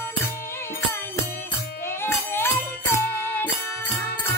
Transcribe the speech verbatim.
(no speech)